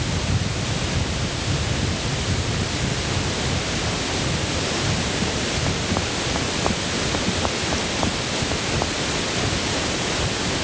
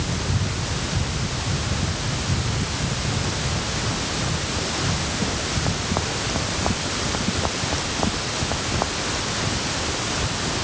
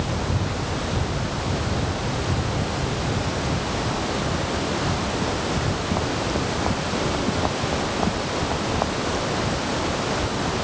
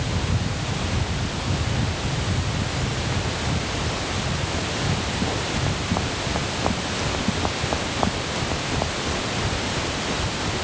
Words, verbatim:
(no speech)